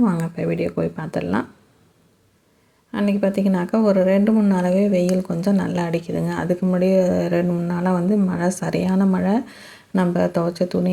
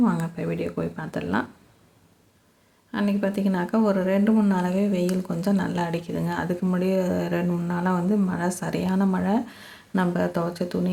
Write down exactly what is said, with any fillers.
வாங்க இப்போ வீடியோ போய் பார்த்துடலாம். அன்றைக்கி பார்த்திங்கனாக்கா ஒரு ரெண்டு மூணு நாளாகவே வெயில் கொஞ்சம் நல்லா அடிக்குதுங்க. அதுக்கு முன்னாடி ரெண்டு மூணு நாளாக வந்து மழை, சரியான மழை. நம்ம துவைச்ச துணி